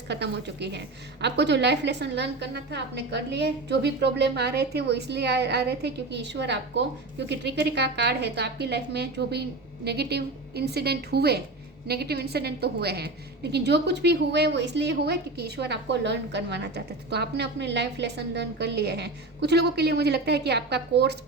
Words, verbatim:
खत्म हो चुकी है। आपको जो लाइफ लेसन लर्न करना था आपने कर लिए। जो भी प्रॉब्लम आ रहे थे वो इसलिए आ, आ रहे थे क्योंकि ईश्वर आपको, क्योंकि ट्रिकरी का कार्ड है तो आपकी लाइफ में जो भी नेगेटिव इंसिडेंट हुए, नेगेटिव इंसिडेंट तो हुए हैं, लेकिन जो कुछ भी हुए वो इसलिए हुए क्योंकि ईश्वर आपको लर्न करवाना चाहते थे। तो आपने अपने लाइफ लेसन लर्न कर लिए हैं। कुछ लोगों के लिए मुझे लगता है कि आपका कोर्स